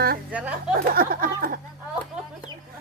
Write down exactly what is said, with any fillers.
Jara.